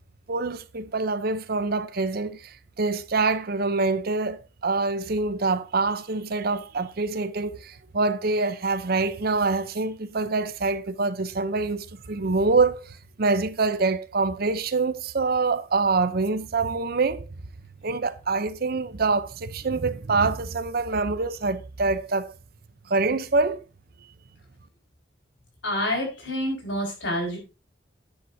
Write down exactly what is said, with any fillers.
pulls people away from the present. They start romanticizing the past instead of appreciating what they have right now. I have seen people get sad because December used to feel more magical. That compressions uh, uh, ruins the moment. And I think the obsession with past December memories had that the current one. I think nostalgia